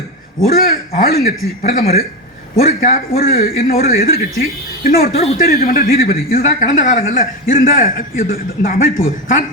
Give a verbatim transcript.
ஒரு ஆளுங்கட்சி பிரதமர், ஒரு கே ஒரு இன்னொரு எதிர்கட்சி, இன்னொருத்தர் உச்சநீதிமன்ற நீதிபதி, இதுதான் கடந்த காலங்களில் இருந்த இந்த அமைப்பு.